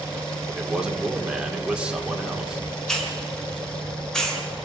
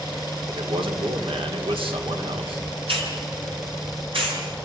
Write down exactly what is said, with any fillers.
It wasn't Wolfman, it was someone else.